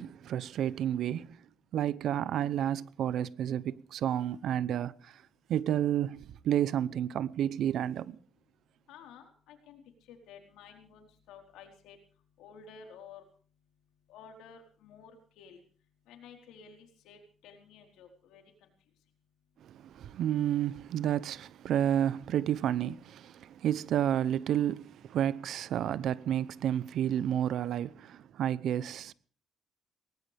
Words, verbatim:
frustrating way. Like uh, I'll ask for a specific song and uh, it'll play something completely random. Ah, I can picture that. Mine once thought I said older or order more kale when I clearly said tell me a joke. Very confusing. Mm, that's pre- pretty funny. It's the little quirks uh, that makes them feel more alive, I guess.